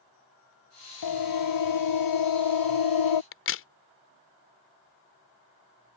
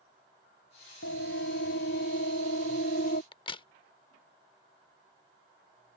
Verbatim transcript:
(no speech)